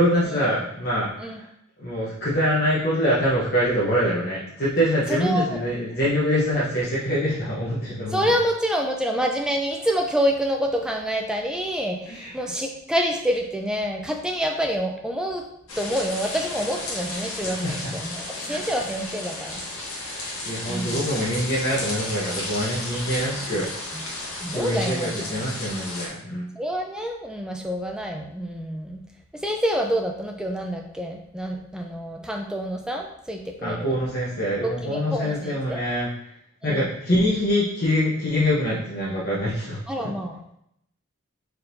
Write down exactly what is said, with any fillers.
話はまあ、うん、もうくだらないことで頭を抱えてるところだよね。絶対さ自分たちで全力でさ接してくれるとは思ってると思う。それはもちろんもちろん真面目にいつも教育のこと考えたりもうしっかりしてるってね勝手にやっぱり思うと思うよ。私も思ってたしね中学の時先生は先生だから。いや本当僕も人間だと思うんだからこうね人間らしくそうだよね。それはね、うん、まあしょうがないよ、うん、先生はどうだったの今日なんだっけなんあの担当のさついてくるあ河野先生河野先生もねなんか日に日に機嫌が良くなってなんか分かんないけどあらまあ